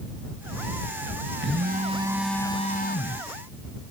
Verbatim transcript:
(no speech)